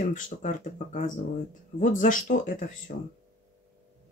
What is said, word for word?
что карты показывают. Вот за что это все.